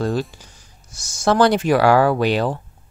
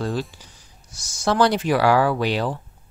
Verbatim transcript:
Some of you are well.